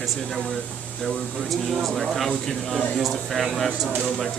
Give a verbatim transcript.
I said that we're that we're going to use like how we can um, use the Fab Lab to build like